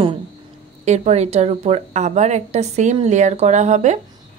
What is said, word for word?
নুন। এরপর এটার উপর আবার একটা সেম লেয়ার করা হবে